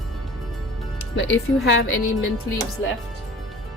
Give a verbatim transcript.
But if you have any mint leaves left,